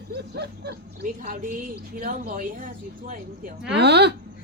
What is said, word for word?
มีข่าวดีพี่น้องบอกอีกห้าสิบถ้วยก๋วยเตี๋ยวฮะ